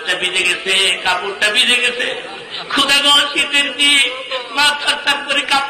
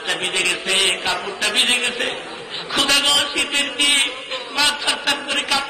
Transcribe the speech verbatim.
ভিজে গেছে, কাপড়টা ভিজে গেছে, খোদা গো শীতের দিন মা থরথর করে কাঁপছে।